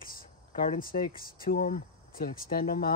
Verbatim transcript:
garden stakes to them to extend them out.